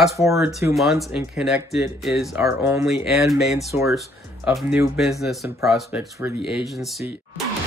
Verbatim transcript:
Fast forward two months and Connected is our only and main source of new business and prospects for the agency.